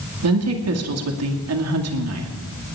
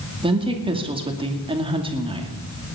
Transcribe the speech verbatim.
Then take pistols with thee, and a hunting knife.